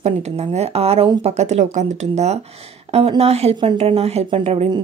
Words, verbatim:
பண்ணிட்டு இருந்தாங்க. ஆரவும் பக்கத்தில் உட்காந்துட்டு இருந்தா. நான் ஹெல்ப் பண்ணுறேன் நான் ஹெல்ப் பண்ணுறேன் அப்படின்னு